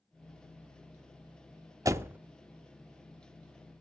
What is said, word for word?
(no speech)